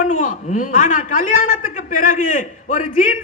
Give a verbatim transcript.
பண்ணுவோம். ஆனா கல்யாணத்துக்கு பிறகு ஒரு ஜீன்ஸ்